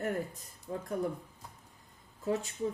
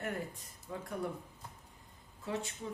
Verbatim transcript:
Evet, bakalım. Koç burcu